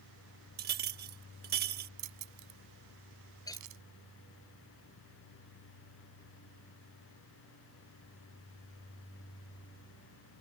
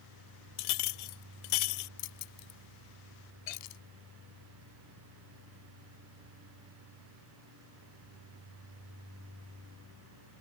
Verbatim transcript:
(no speech)